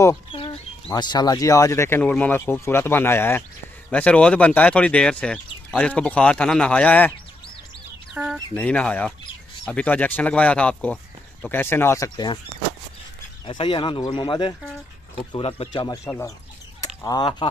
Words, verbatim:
माशाल्लाह जी, आज देखे नूर मोहम्मद खूबसूरत बनाया है। वैसे रोज बनता है थोड़ी देर से, आज उसको बुखार था ना। नहाया है? हाँ। नहीं नहाया, अभी तो इंजेक्शन लगवाया था आपको, तो कैसे नहा सकते हैं? ऐसा ही है ना नूर मोहम्मद? हाँ। खूबसूरत बच्चा माशाल्लाह।